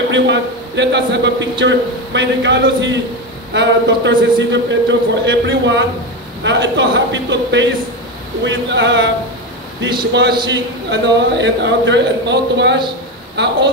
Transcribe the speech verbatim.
Everyone, let us have a picture. May regalo si uh, Doctor Cecilio Pedro for everyone. Uh, ito, happy toothpaste with uh, dishwashing ano, and other and mouthwash. Uh, all